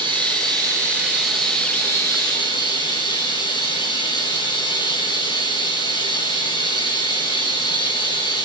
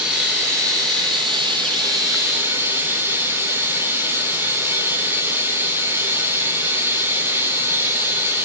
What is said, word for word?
(no speech)